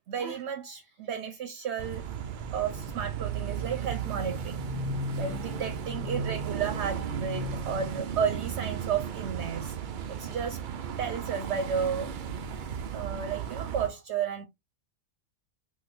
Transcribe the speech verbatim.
very much beneficial of smart clothing is like health monitoring, like detecting irregular heartbeat or early signs of illness. It's just tells us by the uh, like you know posture and